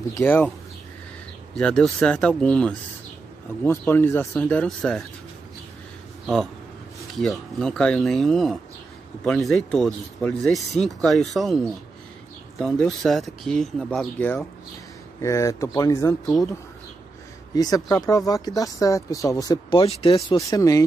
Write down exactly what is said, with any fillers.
Miguel já deu certo algumas. Algumas polinizações deram certo. Ó, aqui ó, não caiu nenhum, ó. Eu polinizei todos, polinizei cinco, caiu só um, ó. Então deu certo aqui na Barbiguel. É, tô polinizando tudo. Isso é para provar que dá certo, pessoal. Você pode ter sua semente